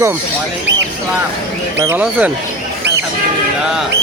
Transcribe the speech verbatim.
ভাই ভালো আছেন? আলহামদুলিল্লাহ।